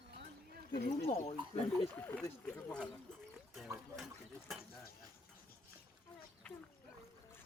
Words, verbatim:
ไม่รู้หมออีกเลยยี่สิบก็ได้สิบก็พอแล้วแต่ยี่สิบได้